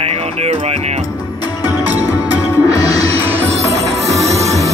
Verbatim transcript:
I ain't gonna do it right now.